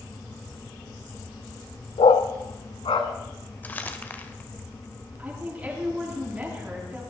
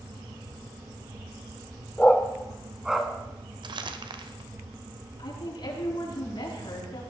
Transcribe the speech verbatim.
I think everyone who met her felt